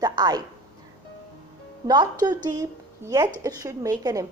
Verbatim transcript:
the eye. Not too deep, yet it should make an